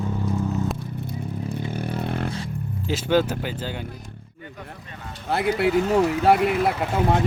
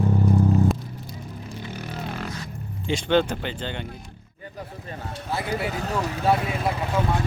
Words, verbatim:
ಎಷ್ಟು ಬರುತ್ತೆ ಪೈ ಜಾಗ ಹಂಗೆ ರಾಗಿ ಪೈರು ಇನ್ನೂ ಇದಾಗಲೇ ಎಲ್ಲ ಕಟಾವು ಮಾಡಿ